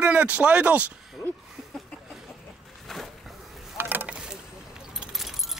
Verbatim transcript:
het sleutels.